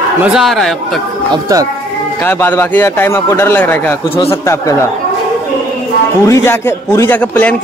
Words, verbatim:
मजा आ रहा है अब तक। अब तक क्या बात? बाकी टाइम आपको डर लग रहा है क्या? कुछ हो सकता है आपके साथ? पूरी जाके पूरी जाके प्लान